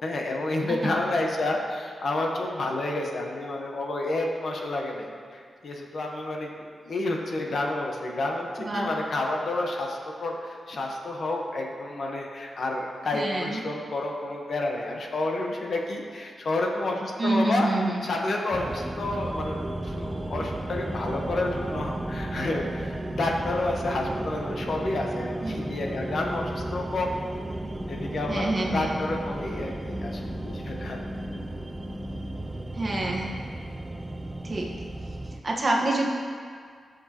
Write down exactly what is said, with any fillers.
হ্যাঁ, এবং এমনি ঢাকা আইসা আমার চোখ ভালো হয়ে গেছে। আমি মানে অবাক এক মাসও লাগে নাই। ঠিক আছে? তো আমি মানে এই হচ্ছে গ্রামের অবস্থা। গ্রাম হচ্ছে কি বাহ! মানে খাবার-দাবার স্বাস্থ্যকর, স্বাস্থ্য হোক একদম মানে আর কায়িক হ্যাঁ। পরিশ্রম করো কোনো প্যারা নাই। আর শহরের বিষয়টা কি? শহরে তুমি অসুস্থ হুম, হুম, হবা, হুম, হুম। সাথে, সাথে অসুস্থ মানে সু অসুখটাকে ভালো করার জন্য ডাক্তারও আছে, হাসপাতাল আছে, সবই আছে আরকি। এই আরকি। আর গ্রামে অসুস্থ কম, এদিকে আবার হ্যাঁ, হ্যাঁ, হ্যাঁ। ডাক্তারও কম এই আরকি আসলে বিষয়টা। হ্যাঁ, ঠিক। আচ্ছা আপনি যদি